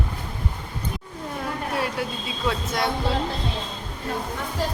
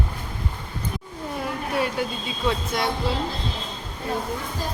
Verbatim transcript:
তো এটা দিদি করছে এখন।